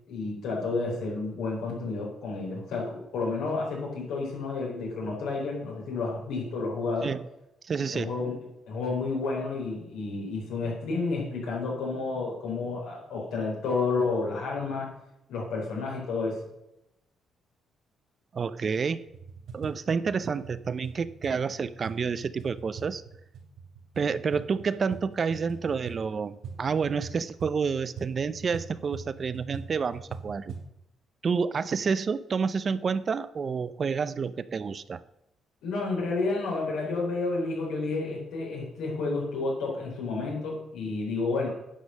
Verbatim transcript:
y trato de hacer un buen contenido con ellos. O sea, por lo menos hace poquito hice uno de, de Chrono Trigger, no sé si lo has visto, lo has jugado. Sí, sí, sí. sí. Es, un juego, es un juego muy bueno y, y hice un streaming explicando cómo, cómo obtener todas las armas, los personajes y todo eso. Ok. Está interesante también que, que hagas el cambio de ese tipo de cosas. Pero, pero tú, ¿qué tanto caes dentro de lo... Ah, bueno, es que este juego es tendencia, este juego está trayendo gente, vamos a jugarlo? ¿Tú haces eso? ¿Tomas eso en cuenta o juegas lo que te gusta? No, en realidad no. En realidad yo veo, digo, yo dije, este, este juego estuvo top en su momento y digo, bueno,